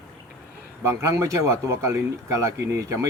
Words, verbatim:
บางครั้งไม่ใช่ว่าตัวกาลากินีจะไม่